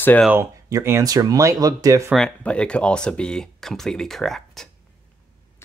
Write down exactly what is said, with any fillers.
So your answer might look different, but it could also be completely correct.